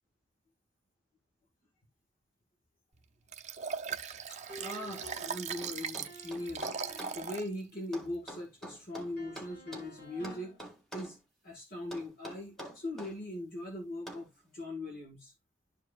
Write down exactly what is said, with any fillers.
Ah, Hans Zimmer is a genius. The way he can evoke such strong emotions with his music is astounding. I also really enjoy the work of John Williams.